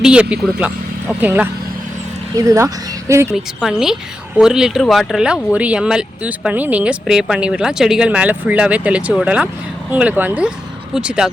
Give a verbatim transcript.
DAP கொடுக்கலாம். ஓகேங்களா, இதுதான். இதுக்கு மிக்ஸ் பண்ணி ஒரு லிட்டர் வாட்டரில் ஒரு எம்எல் யூஸ் பண்ணி நீங்கள் ஸ்ப்ரே பண்ணி விடலாம். செடிகள் மேலே ஃபுல்லாகவே தெளித்து விடலாம். உங்களுக்கு வந்து பூச்சி தாக்கு